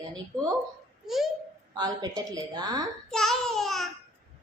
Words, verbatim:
నీకు పాలు పెట్టట్లేదా?